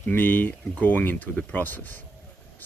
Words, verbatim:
me going into the process.